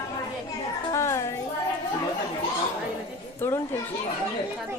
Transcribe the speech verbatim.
तोडून ठेवशील.